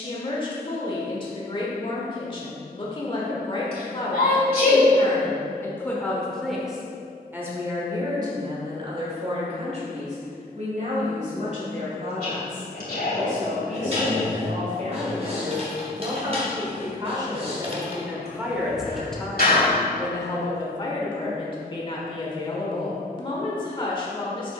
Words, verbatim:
She emerged fully into the great warm kitchen, looking like a bright flower in a garden and put out of place. As we are nearer to them than other foreign countries, we now use much of their products. Also, concerning all family members, know how to take precautions that will prevent fire at such a time, when the help of the fire department may not be available. A moment's hush while Mister